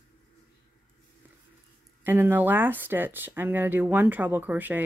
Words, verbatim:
And in the last stitch, I'm going to do one treble crochet